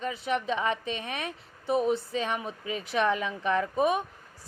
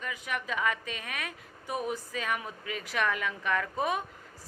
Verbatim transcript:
अगर शब्द आते हैं तो उससे हम उत्प्रेक्षा अलंकार को